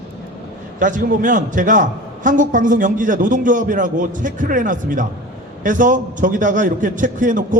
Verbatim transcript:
자, 지금 보면 제가 한국방송연기자 노동조합이라고 체크를 해놨습니다. 해서 저기다가 이렇게 체크해 놓고